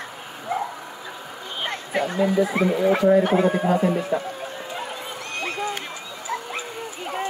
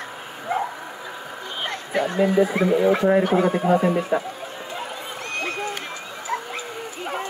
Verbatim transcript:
残念ですけども、絵を捉えることができませんでした。